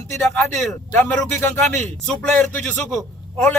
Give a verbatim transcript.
tidak adil dan merugikan kami, supplier tujuh suku. Oleh